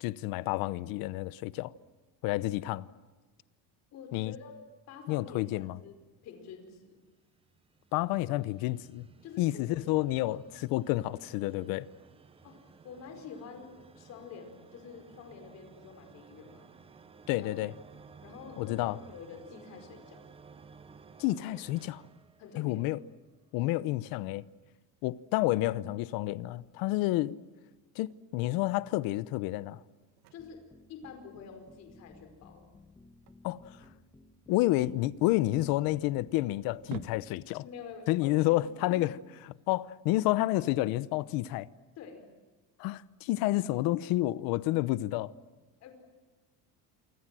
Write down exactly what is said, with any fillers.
就只买八方云集的那个水饺回来自己烫。你我觉得八你有方也推荐吗？算是平均值，八方也算平均值，就是意思是说你有吃过更好吃的，对不对？哦，我蛮喜欢双联，就是双联那边不是有买鲱鱼嘛，然后对对对，然后我知道。他们有一个荠菜水饺，荠菜水饺，哎，我很特别，没有，我没有印象哎，我但我也没有很常去双联啊。它是，就你说它特别是特别在哪？就是一般不会用荠菜去包，哦，我以为你，我以为你是说那间的店名叫荠菜水饺，没有没有没有，不是，所以你是说它那个，哦，你是说它那个水饺里面是包荠菜对，啊？荠菜是什么东西？我我真的不知道。哎，